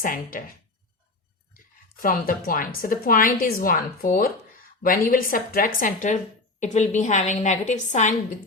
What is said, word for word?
center from the point. So the point is one, four. When you will subtract center, it will be having negative sign with